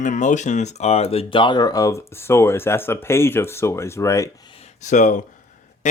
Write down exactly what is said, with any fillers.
emotions are the daughter of swords. That's a page of swords, right? So